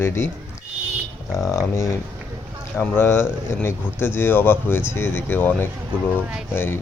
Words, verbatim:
Ready. আমি আমরা এমনি ঘুরতে যেয়ে অবাক হয়েছি, এদিকে অনেকগুলো এই